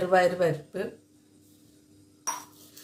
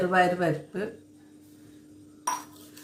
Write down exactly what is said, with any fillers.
ചെറുപയർ പരിപ്പ്,